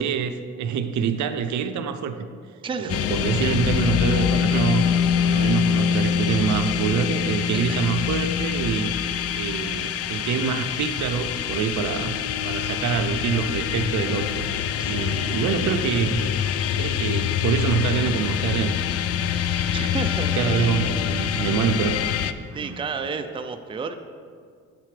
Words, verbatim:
es, es gritar, el que grita más fuerte. Claro. Por decir en términos de nuestra expresión más vulgar, el que grita más fuerte y, y el que es más pícaro por ahí para, para sacar a lucir los defectos del otro. Y, y bueno, creo que, creo que por eso nos está viendo como está viendo. Cada vez vamos de mal en peor. Sí, cada vez estamos peor.